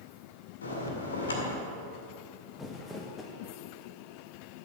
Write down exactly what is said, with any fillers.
(no speech)